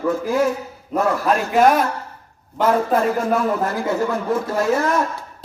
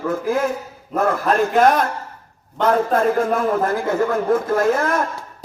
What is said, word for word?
Berarti nol harika baru tarik nong utangi besok kan bur celaya